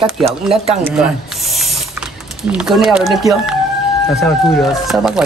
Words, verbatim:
các kiểu cũng nét căng rồi. Ừ. Có neo được nét chưa? Làm sao mà chui được? Sao bác gọi